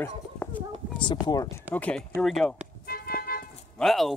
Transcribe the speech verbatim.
support. Okay, here we go. Uh-oh.